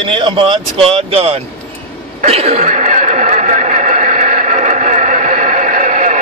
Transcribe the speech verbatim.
A mod squad gone.